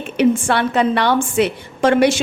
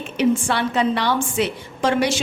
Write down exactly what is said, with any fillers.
एक इंसान का नाम से परमेश्वर